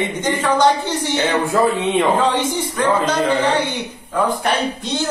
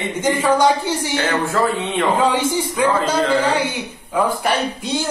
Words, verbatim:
Deixa o like, é o joinha, ó. O joinha, se inscreva também aí. Olha os caipiras.